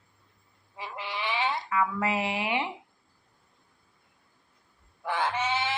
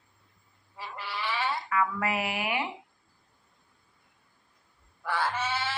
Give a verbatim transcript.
അമ്മേ